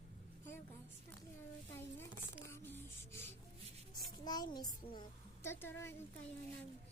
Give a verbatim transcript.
Hello guys, maglaro tayo ng Slime. Slime is not. Tuturuan tayo ng